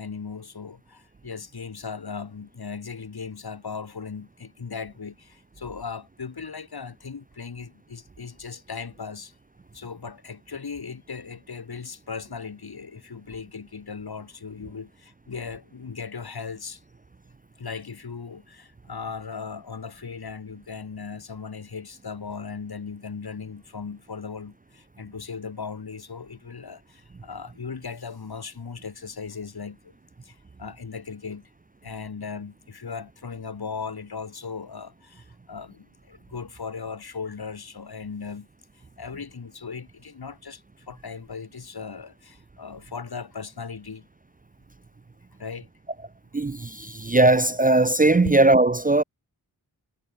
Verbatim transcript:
anymore. So yes, games are um, yeah, exactly, games are powerful in in, in that way. So uh, people like uh, think playing is, is is just time pass. So but actually it uh, it uh, builds personality. If you play cricket a lot, so you will get get your health. Like if you are uh, on the field and you can uh, someone is hits the ball and then you can running from for the ball and to save the boundary, so it will uh, uh, you will get the most most exercises like uh, in the cricket. And um, if you are throwing a ball, it also uh, um, good for your shoulders, so and um, everything. So it, it is not just for time but it is uh, uh, for the personality, right? Yes, uh, same here also.